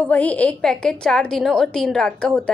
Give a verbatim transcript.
वही एक पैकेट चार दिनों और तीन रात का होता है।